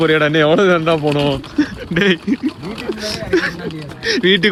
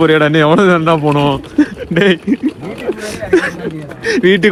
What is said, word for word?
போறியாடா நீ? அவனுக்கு தான் போனோம். டேய் வீட்டுக்கு